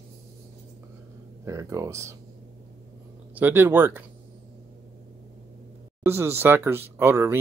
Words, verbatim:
There it goes. So it did work. This is Sacker's outer arena.